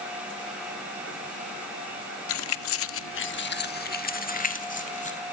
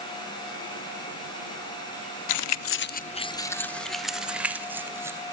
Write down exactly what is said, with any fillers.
(no speech)